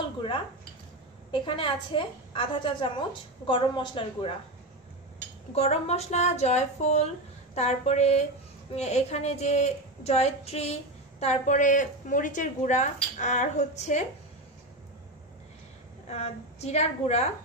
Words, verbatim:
গুঁড়া, এখানে আছে আধা চা চামচ গরম মশলার গুঁড়া। গরম মশলা, জয়ফল, তারপরে এখানে যে জয়ত্রী, তারপরে মরিচের গুঁড়া আর হচ্ছে জিরার গুঁড়া,